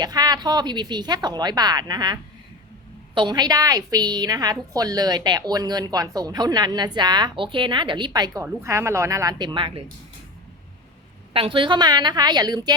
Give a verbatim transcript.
ค่าท่อ พี วี ซี แค่สองร้อยบาทนะคะส่งให้ได้ฟรีนะคะทุกคนเลยแต่โอนเงินก่อนส่งเท่านั้นนะจ๊ะโอเคนะเดี๋ยวรีบไปก่อนลูกค้ามารอหน้าร้านเต็มมากเลยสั่งซื้อเข้ามานะคะอย่าลืมแจ้ง